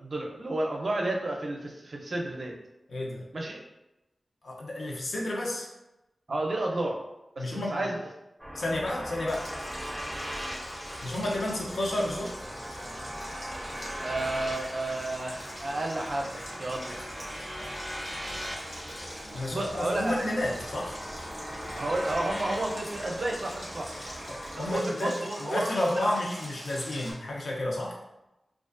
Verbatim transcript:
الضلع اللي هو الاضلاع اللي هي بتبقى في ال- في الس- في الصدر ديت. ايه ده؟ ماشي. اه ده اللي في الصدر بس؟ اه دي الاضلاع بس مش مش هم عايز. ثانيه بقى ثانيه بقى مش هم تقريبا ستاشر بالظبط؟ آه، آه، اقل حاجه يلا. بس هو هقول لك هم حاجة. اتنينات صح؟ هقول اه هم هم في الاسباق صح صح. هم بص بص هو في الاربعه مش مش لازقين حاجه شكل كده صح؟